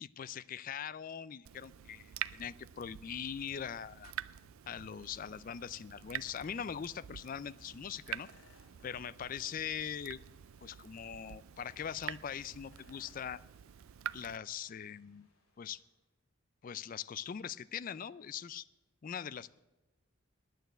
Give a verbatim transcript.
y pues se quejaron y dijeron que tenían que prohibir a, a, los, a las bandas sinaloenses. A mí no me gusta personalmente su música, ¿no? Pero me parece, pues como, ¿para qué vas a un país si no te gusta las, eh, pues, pues las costumbres que tienen, ¿no? Eso es una de las